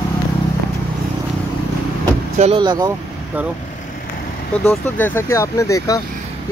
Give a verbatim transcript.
चलो लगाओ करो। तो दोस्तों जैसा कि आपने देखा